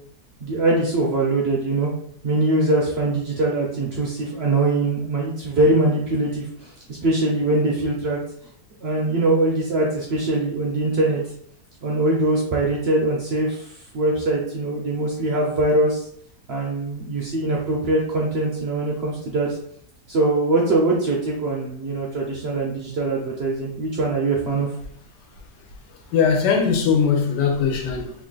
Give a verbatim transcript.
The ad is overloaded, you know. Many users find digital ads intrusive, annoying, it's very manipulative, especially when they feel tracked. And you know, all these ads, especially on the internet, on all those pirated, unsafe websites, you know, they mostly have virus and you see inappropriate content, you know, when it comes to that. So what's your, what's your take on, you know, traditional and digital advertising? Which one are you a fan of? Yeah, thank you so much for that question.